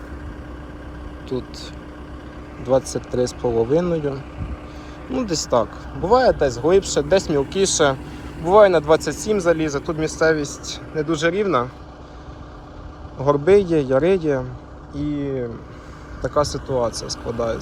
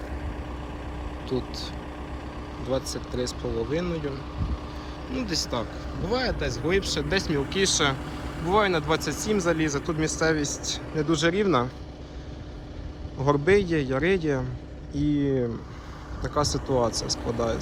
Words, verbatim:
Тут двадцять три з половиною. Ну, десь так. Буває десь глибше, десь мілкіше. Буває на двадцять сім залізе. Тут місцевість не дуже рівна. Горби є, яри є. І така ситуація складається.